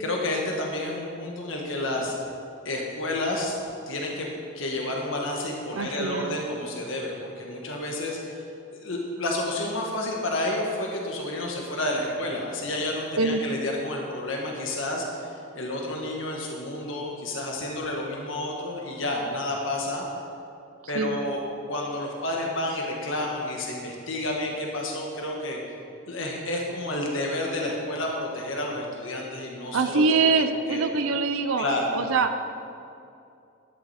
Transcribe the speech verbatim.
Creo que este también es un punto en el que las escuelas tienen que, que llevar un balance y poner el Así orden es. como se debe, porque muchas veces l- la solución más fácil para ellos fue que tu sobrino se fuera de la escuela, así ya ya no tenían que Sí, lidiar con el problema, quizás el otro niño en su mundo, quizás haciéndole lo mismo a otro y ya, nada pasa, sí, pero cuando los padres van y reclaman y se investiga bien qué pasó, creo que es, es como el deber de la escuela proteger a los estudiantes y no solo así es, es lo que yo le digo. O claro, sea,